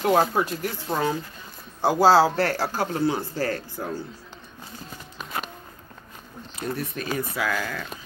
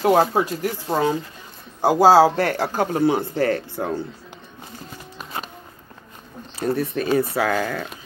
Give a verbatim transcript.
So I purchased this from a while back, a couple of months back. So, and this is the inside.